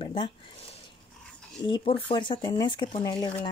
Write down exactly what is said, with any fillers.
¿verdad? Y por fuerza tenés que ponerle blanco.